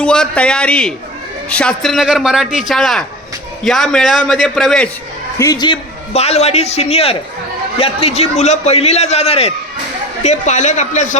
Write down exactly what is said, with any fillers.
पूर्व तयारी शास्त्रीनगर मराठी शाळा या मेळाव्यामध्ये प्रवेश, ही जी बालवाडी सिनियर यातली जी मुलं पहिलीला जाणार आहेत ते पालक आपल्या